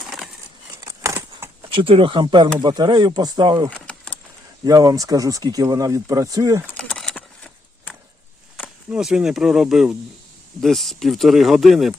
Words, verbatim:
чотирьохамперну батарею поставив. Я вам скажу, скільки вона відпрацює. Ну, ось він і проробив десь півтори години.